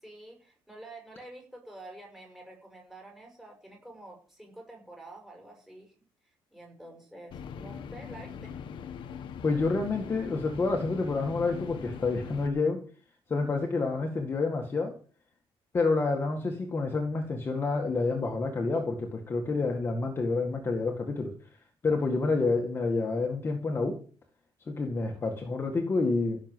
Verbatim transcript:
Sí, no la, no la he visto todavía, me, me recomendaron esa, tiene como cinco temporadas o algo así, y entonces, no sé, ¿la viste? Pues yo realmente, o sea, todas las cinco temporadas no la he visto porque hasta ahí no llego. O sea, me parece que la han extendido demasiado. Pero la verdad no sé si con esa misma extensión la, le hayan bajado la calidad, porque pues creo que le, le han mantenido la misma calidad de los capítulos. Pero pues yo me la llevé, me la llevaba un tiempo en la U, eso que me desparché un ratico y